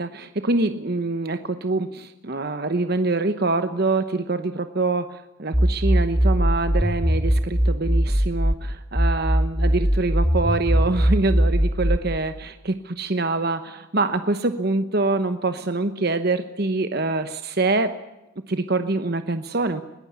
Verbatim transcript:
E quindi, mhmm, ecco tu, uhm, rivivendo il ricordo, ti ricordi proprio la cucina di tua madre, mi hai descritto benissimo, uhm, addirittura i vapori o gli odori di quello che che cucinava. Ma a questo punto non posso non chiederti, uhm, se ti ricordi una canzone